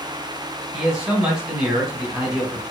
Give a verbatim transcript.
He is so much the nearer to the idea of the